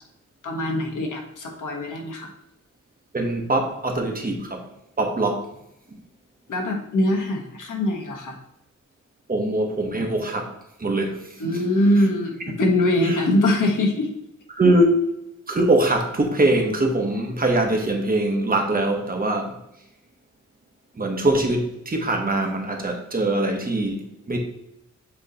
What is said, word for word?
ประมาณไหนเอ่ยแอบสปอยไว้ได้ไหมคะเป็นป๊อปอัลเทอร์เนทีฟครับป๊อปล็อกแล้วแบบเนื้อหาข้างในล่ะคะผมว่าผมให้หกหักหมดเลยอืมเป็นเวนั้นไปคือคืออกหักทุกเพลงคือผมพยายามจะเขียนเพลงรักแล้วแต่ว่าเหมือนช่วงชีวิตที่ผ่านมามันอาจจะเจออะไรที่ไม่